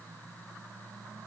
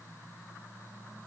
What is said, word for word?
(no speech)